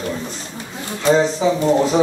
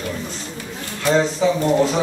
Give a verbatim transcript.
思います。林さんもおそらく